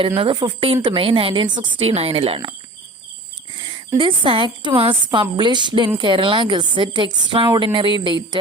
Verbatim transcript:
വരുന്നത് fifteenth May nineteen sixty നയനിലാണ്. This act was published in Kerala Gazette Extraordinary Date